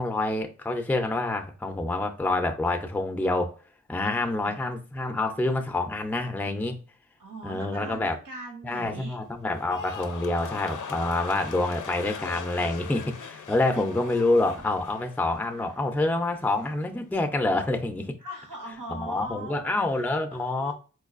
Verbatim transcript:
ลอยเขาจะเชื่อกันว่าของผมว่าว่าลอยแบบลอยกระทงเดียวอ่าห้ามลอยห้ามห้ามเอาซื้อมาสองอันนะอะไรอย่างนี้อ๋อเออต้องแบบว่าแล้วก็แบบ ด้วยกันใช่ใช่อย่างนี้ต้องแบบเอากระทงเดียวใช่แบบประมาณว่าดวงจะไปด้วยกันอะไรอย่างนี้ตอนแรกผมก็ไม่รู้หรอกเอาเอาไปสองอันหรอกเอาเธอเอามาสองอันแล้วจะแยกกันเหรออะไรอย่างนี้อ๋ออ๋อผมก็เอ้าเหรออ๋อ